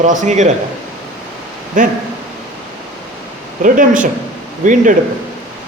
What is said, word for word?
പ്രാസംഗികരല്ല. Then redemption, വീണ്ടെടുപ്പ്.